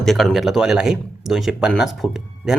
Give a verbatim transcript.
मध्ये काढून घेतला तो आलेला आहे दोनशे पन्नास फूट.